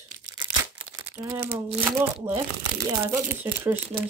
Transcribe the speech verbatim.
I have a lot left. Yeah, I got this for Christmas.